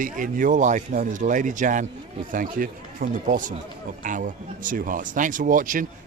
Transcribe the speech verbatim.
In your life, known as Lady Jan, we thank you from the bottom of our two hearts. Thanks for watching.